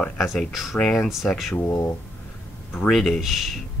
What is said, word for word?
as a transsexual British